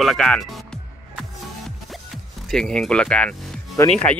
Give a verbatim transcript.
กลการเสี่ยงเฮงกลการตัวนี้ขาย